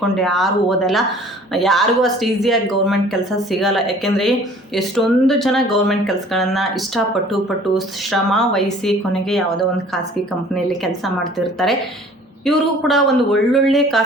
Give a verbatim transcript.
ಕೊಂಡು ಯಾರೂ ಓದಲ್ಲ, ಯಾರಿಗೂ ಅಷ್ಟು ಈಸಿಯಾಗಿ ಗೌರ್ಮೆಂಟ್ ಕೆಲಸ ಸಿಗೋಲ್ಲ. ಯಾಕೆಂದರೆ ಎಷ್ಟೊಂದು ಜನ ಗೌರ್ಮೆಂಟ್ ಕೆಲಸಗಳನ್ನು ಇಷ್ಟಪಟ್ಟು ಪಟ್ಟು ಶ್ರಮ ವಹಿಸಿ ಕೊನೆಗೆ ಯಾವುದೋ ಒಂದು ಖಾಸಗಿ ಕಂಪ್ನಿಯಲ್ಲಿ ಕೆಲಸ ಮಾಡ್ತಿರ್ತಾರೆ. ಇವರು ಕೂಡ ಒಂದು ಒಳ್ಳೊಳ್ಳೆ ಖಾಸಗಿ